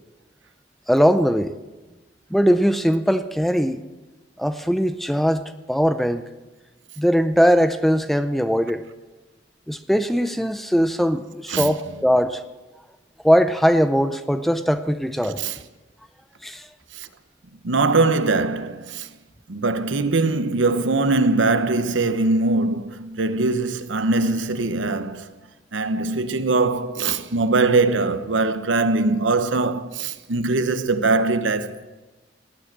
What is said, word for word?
along the way. But if you simple carry a fully charged power bank, their entire expense can be avoided, especially since uh, some shops charge quite high amounts for just a quick recharge. Not only that, but keeping your phone in battery saving mode reduces unnecessary apps, and switching off mobile data while climbing also increases the battery life